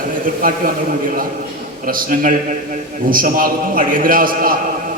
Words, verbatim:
എതിർപ്പാർട്ടി വന്നതോടുകൂടിയുള്ള പ്രശ്നങ്ങൾ രൂക്ഷമാകുന്നു. അടിയന്തരാവസ്ഥ